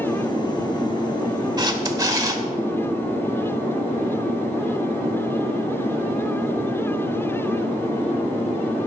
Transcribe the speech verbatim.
(no speech)